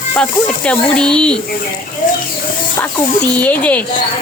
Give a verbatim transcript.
পাকু একটা বুড়ি, পাকু বুড়ি, এই যে